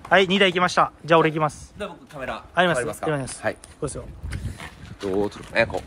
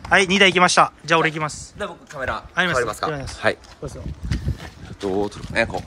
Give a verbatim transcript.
はい、にだい行きました。じゃあ俺行きます。で、僕カメラ。入ります。はい。そうですよ。どう撮るかね、こ